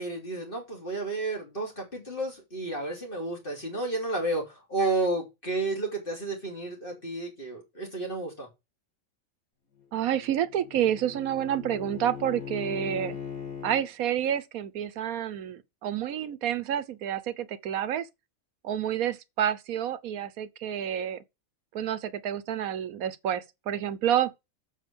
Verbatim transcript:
Y dices: "No, pues voy a ver dos capítulos y a ver si me gusta, si no, ya no la veo", o, ¿qué es lo que te hace definir a ti de que esto ya no me gustó? Ay, fíjate que eso es una buena pregunta porque hay series que empiezan o muy intensas y te hace que te claves, o muy despacio y hace que, pues, no sé, que te gusten al después. Por ejemplo